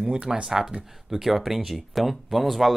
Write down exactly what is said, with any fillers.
muito mais rápido do que eu aprendi. Então, vamos valorizar